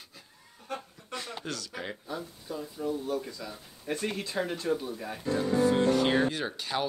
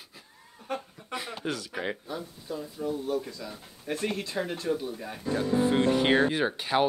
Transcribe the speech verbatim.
This is great. I'm gonna throw Locust at him. And see, he turned into a blue guy. Got food here. These are cow